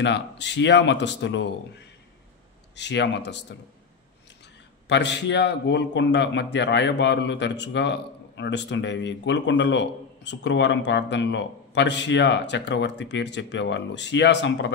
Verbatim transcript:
షియా మతస్థులు షియా మతస్థులు పర్షియా గోల్కొండ మధ్య రాయబారులు తరచుగా నడుస్తుండేవి. గోల్కొండలో శుక్రవారం ప్రార్థనలో పర్షియా చక్రవర్తి పేరు చెప్పేవాళ్ళు. షియా సంప్రదాయం